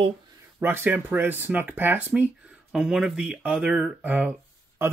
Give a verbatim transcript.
Roxanne Perez snuck past me on one of the other uh,